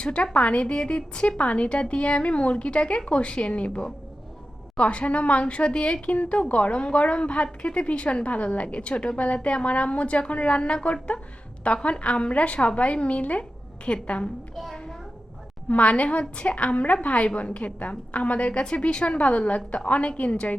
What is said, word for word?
কিছুটা পানি দিয়ে দিচ্ছি। পানিটা দিয়ে আমি মুরগিটাকে কষিয়ে নিব। কষানো মাংস দিয়ে কিন্তু গরম গরম ভাত খেতে ভীষণ ভালো লাগে। ছোটোবেলাতে আমার আম্মু যখন রান্না করতো তখন আমরা সবাই মিলে খেতাম, মানে হচ্ছে আমরা ভাই বোন খেতাম। আমাদের কাছে ভীষণ ভালো লাগতো, অনেক এনজয়